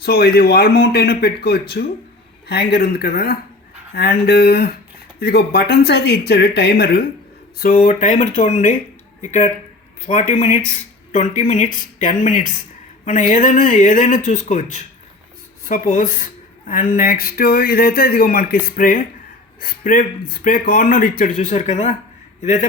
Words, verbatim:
So ఇది wall mount అయినా పెట్టుకోవచ్చు, హ్యాంగర్ ఉంది కదా. అండ్ ఇదిగో బటన్స్ అయితే ఇచ్చాడు టైమరు. సో టైమర్ చూడండి, ఇక్కడ forty minutes, twenty minutes, ten minutes మనం ఏదైనా ఏదైనా చూసుకోవచ్చు సపోజ్. అండ్ నెక్స్ట్ ఇదైతే ఇదిగో మనకి స్ప్రే స్ప్రే స్ప్రే కార్నర్ ఇచ్చాడు చూసారు కదా. ఇదైతే